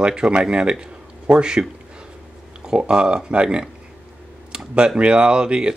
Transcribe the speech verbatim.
electromagnetic horseshoe uh, magnet. But in reality, it's